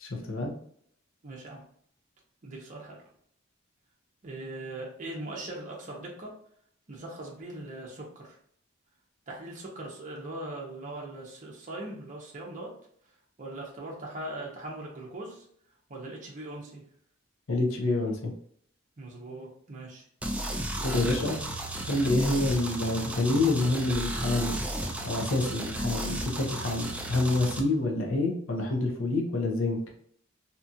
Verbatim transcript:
شفت بقى؟ ماشي يا عم. اديك سؤال حلو. ايه إيه المؤشر الاكثر دقة نشخص بيه السكر؟ تحليل سكر الص- اللي هو اللي هو الص- الصايم اللي هو الصيام دوت، ولا اختبار تح... تحمل الجلوكوز، ولا الاتش بي اون سي؟ الاتش بي وان سي. مظبوط ماشي. يا باشا، قول لي ايه هو الفيتامين المهم للحيوان او اساسي للحيوان، صفات الحيوان؟ هل هو سي ولا ايه ولا حمض الفوليك ولا الزنك؟